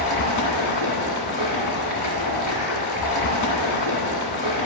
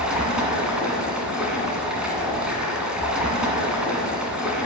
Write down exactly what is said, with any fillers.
(no speech)